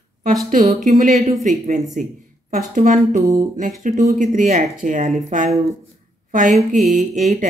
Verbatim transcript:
first cumulative frequency, first one two, next టూకి three add చేయాలి five, ఫైవ్కి eight